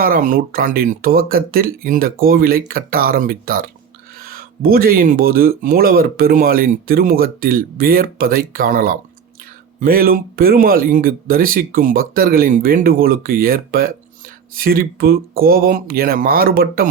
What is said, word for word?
பதினாறாம் நூற்றாண்டின் துவக்கத்தில் இந்த கோவிலை கட்ட ஆரம்பித்தார். பூஜையின் போது மூலவர் பெருமாளின் திருமுகத்தில் வியர்ப்பதை காணலாம். மேலும் பெருமாள் இங்கு தரிசிக்கும் பக்தர்களின் வேண்டுகோளுக்கு ஏற்ப சிரிப்பு, கோபம் என மாறுபட்ட